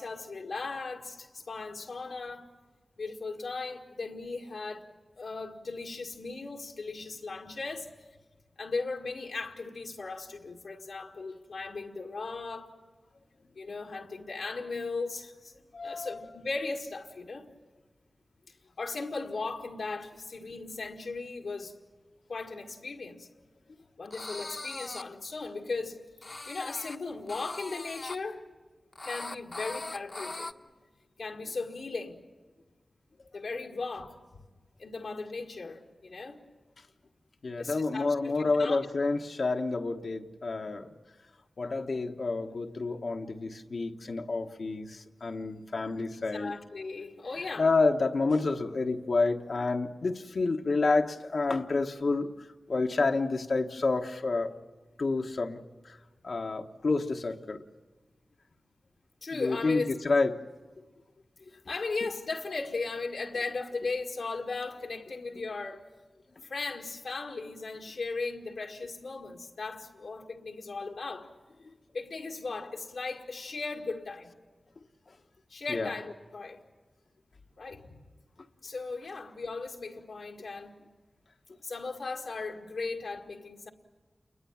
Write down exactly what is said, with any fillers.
Sounds relaxed, spa and sauna, beautiful time. Then we had uh, delicious meals, delicious lunches, and there were many activities for us to do. For example, climbing the rock, you know, hunting the animals, uh, so various stuff, you know. Our simple walk in that serene sanctuary was quite an experience, wonderful experience on its own because, you know, a simple walk in the nature can be very therapeutic, can be so healing. The very walk in the mother nature, you know, Yeah, it's, some it's more absolutely moreover the phenomenal. friends sharing about the uh, what are they uh, go through on the, these weeks in the office and family side. Exactly. Oh yeah. Uh, that moments was very quiet and this feel relaxed and stressful while sharing these types of uh, to some uh, close to circle. Do True. you I mean, think it's it's right? I mean, yes, definitely. I mean, at the end of the day, it's all about connecting with your friends, families, and sharing the precious moments. That's what picnic is all about. Picnic is what? It's like a shared good time, shared Yeah. time of vibe, right? So, yeah, we always make a point, and some of us are great at making